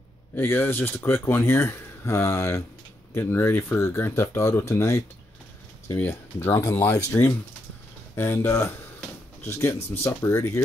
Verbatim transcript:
Hey guys, just a quick one here. Uh, getting ready for Grand Theft Auto tonight. It's gonna be a drunken live stream, and uh, just getting some supper ready here.